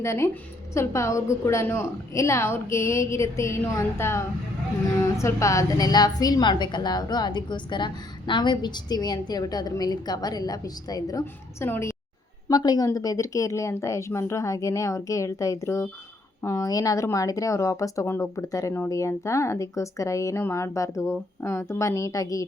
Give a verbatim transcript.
ಇದ್ದಾನೆ. ಸ್ವಲ್ಪ ಅವ್ರಿಗೂ ಕೂಡ ಇಲ್ಲ ಅವ್ರಿಗೆ ಹೇಗಿರುತ್ತೆ ಏನು ಅಂತ ಸ್ವಲ್ಪ ಅದನ್ನೆಲ್ಲ ಫೀಲ್ ಮಾಡಬೇಕಲ್ಲ ಅವರು, ಅದಕ್ಕೋಸ್ಕರ ನಾವೇ ಬಿಚ್ತೀವಿ ಅಂತ ಹೇಳ್ಬಿಟ್ಟು ಅದ್ರ ಮೇಲಿದ್ದ ಕವರ್ ಎಲ್ಲ ಬಿಚ್ತಾಯಿದ್ರು. ಸೊ ನೋಡಿ, ಮಕ್ಕಳಿಗೆ ಒಂದು ಬೆದರಿಕೆ ಇರಲಿ ಅಂತ ಯಜಮಾನರು ಹಾಗೆಯೇ ಅವ್ರಿಗೆ ಹೇಳ್ತಾಯಿದ್ರು, ಏನಾದರೂ ಮಾಡಿದರೆ ಅವ್ರು ವಾಪಸ್ ತೊಗೊಂಡು ಹೋಗ್ಬಿಡ್ತಾರೆ ನೋಡಿ ಅಂತ. ಅದಕ್ಕೋಸ್ಕರ ಏನೂ ಮಾಡಬಾರ್ದು, ತುಂಬ ನೀಟಾಗಿ